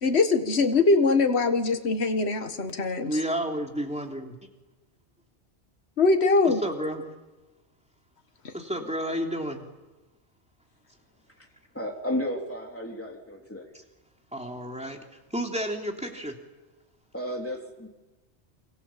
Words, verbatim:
See, this is, see, we be wondering why we just be hanging out sometimes. We always be wondering. We do. What's up, bro? What's up, bro? How you doing? Uh, I'm doing fine. How you guys doing today? All right. Who's that in your picture? Uh, that's